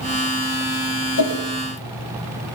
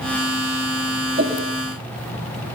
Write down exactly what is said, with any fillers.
(no speech)